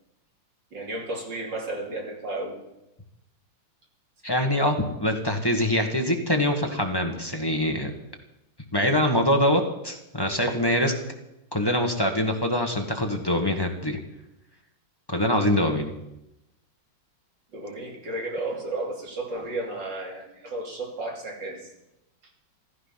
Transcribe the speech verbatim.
يعني يوم تصوير مثلا دي هتطلع قوي. يعني اه بتحتذي هي هتأذيك تاني يوم في الحمام، بس يعني بعيد عن الموضوع دوت، انا شايف ان هي ريسك كلنا مستعدين ناخدها عشان تاخد الدوبامين هات دي. كلنا عاوزين دوبامين. دوبامين كده كده اه بصراحه، بس الشطه دي انا يعني انا والشطه عكس عكاس.